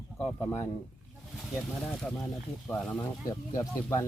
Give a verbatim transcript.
ก็ประมาณเก็บมาได้ประมาณอาทิตย์กว่าแล้วมั้งเกือบเกือบสิบวัน